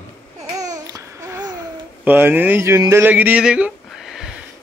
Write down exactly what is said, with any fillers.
पानी नहीं चुंदे लग रही है देखो।